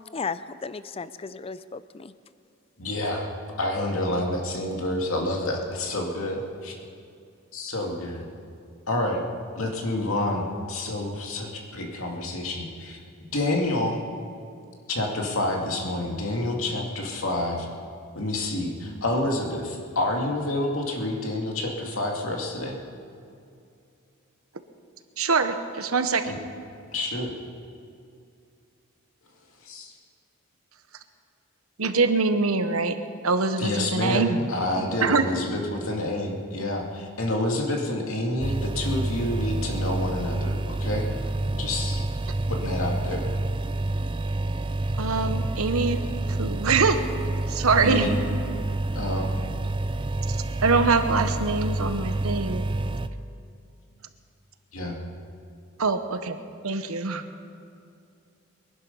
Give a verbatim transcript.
Yeah, I hope that makes sense because it really spoke to me. I underlined that same verse. I love that. It's so good. So good. All right, let's move on. So, such a great conversation. Daniel chapter five this morning. Daniel chapter five. Let me see. Elizabeth, are you available to read Daniel chapter five for us today? Sure. Just one second. Sure. You did mean me, right? Elizabeth yes, with an A? I did. Elizabeth with an A, yeah. And Elizabeth and Amy, the two of you need to know one another, okay? Just putting that out there. Um, Amy who? Sorry. Um, I don't have last names on my thing. Yeah. Oh, okay. Thank you.